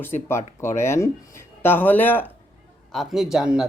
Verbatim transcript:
কুরসি পাঠ করেন তাহলে আপনি জান্নাত